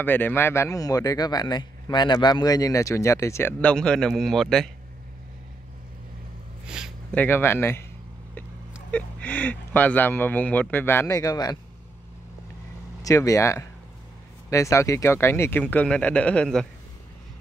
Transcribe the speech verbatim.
Về để mai bán mùng một đây các bạn này. Mai là ba mươi nhưng là chủ nhật thì sẽ đông hơn ở mùng một đây. Đây các bạn này. Hoa rằm vào mùng một mới bán đây các bạn. Chưa bẻ. Đây sau khi kéo cánh thì kim cương nó đã đỡ hơn rồi.